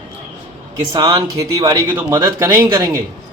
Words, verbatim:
किसान खेती बाड़ी की तो मदद करें ही करेंगे,